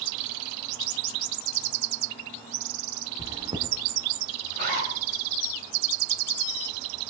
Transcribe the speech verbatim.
(no speech)